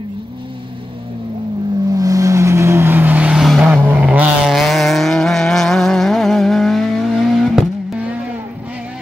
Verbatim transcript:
(no speech)